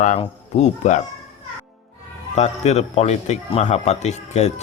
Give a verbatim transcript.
perang bubar. Takdir politik Mahapati Gajah